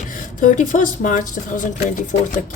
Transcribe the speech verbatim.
thirty-first March two thousand twenty-four तक